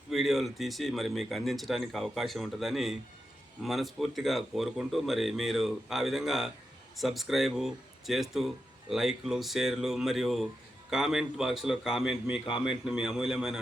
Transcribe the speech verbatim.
వీడియోలు తీసి మరి మీకు అందించడానికి అవకాశం ఉంటుందని మనస్ఫూర్తిగా కోరుకుంటూ మరి మీరు ఆ విధంగా సబ్స్క్రైబు చేస్తూ లైక్లు షేర్లు మరియు కామెంట్ బాక్స్లో కామెంట్ మీ కామెంట్ని మీ అమూల్యమైన